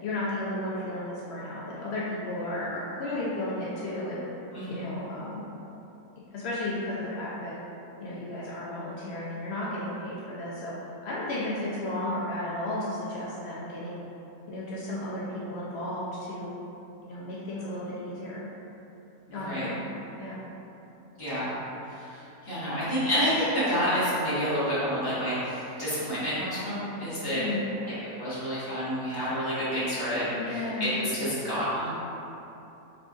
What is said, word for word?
you're not the only one feeling this burnout, that other people are are clearly feeling it too. And, you know, um, especially because of the fact that, you know, you guys are volunteering and you're not getting paid for this. So I don't think it's it's wrong or bad at all to suggest that getting, you know, just some other people involved to, you know, make things a little bit easier. Um, Right. yeah. Yeah, no, I think and I think that that is maybe a little bit of, like, my disappointment also, is that, Mhm. like, it was really fun, we had a really good getting started, and Yeah. it's just gone.